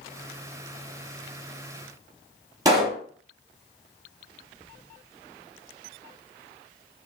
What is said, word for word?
(no speech)